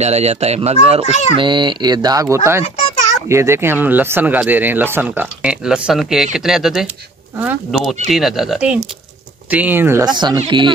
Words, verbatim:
डाला जाता है, मगर उसमें ये दाग होता है। ये देखें हम लहसुन का दे रहे हैं, लहसुन का। लहसुन के कितने अदद है? दो तीन अदद, तीन तीन लहसुन की